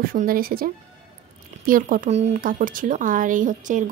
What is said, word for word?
খুব সুন্দর এসেছে, পিওর কটন কাপড় ছিল। আর এই হচ্ছে এর